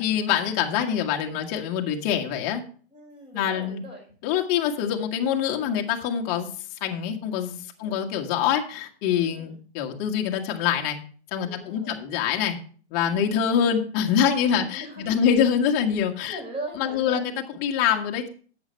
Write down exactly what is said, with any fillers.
Thì bạn cứ cảm giác như kiểu bạn được nói chuyện với một đứa trẻ vậy á. Ừm, đúng Và rồi, đúng rồi. đúng là khi mà sử dụng một cái ngôn ngữ mà người ta không có sành ấy, không có s không có, kiểu, rõ ấy, thì, Ừm. kiểu, tư duy người ta chậm lại này, xong người ta Đúng cũng chậm rồi. rãi này, và ngây thơ hơn, cảm giác như là người ta ngây thơ hơn rất là nhiều. Chuẩn luôn, Mặc chuẩn dù là người luôn. ta cũng đi làm rồi đấy.